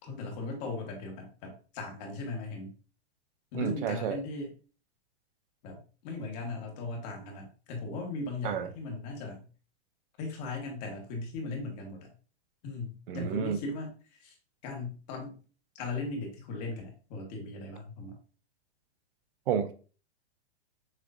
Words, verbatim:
คนแต่ละคนก็โตมาแบบเดียวกันแบบต่างกันใช่ไหมหมายถึงมันอืก็จะมีมใช่ใช่การเล่นที่แบบไม่เหมือนกันอ่ะเราโตมาต่างกันอ่ะแต่ผมว่ามันมีบางอย่างนะที่อ่ามันน่าจะคล้ายๆกันแต่ละพื้นที่มันเล่นเหมือนกันหมดอ่ะอืมอือย่างคุณนี่คิดมว่าการตอนการเล่นเด็กๆที่คุณเล่นกันเนี่ยปกติมีอะไรบ้างประมาณผม